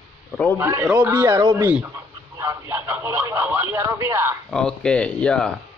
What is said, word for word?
Robi, Robi ya, Robi. Iya, Robi ya. Oke, ya.